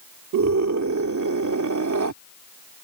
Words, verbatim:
(no speech)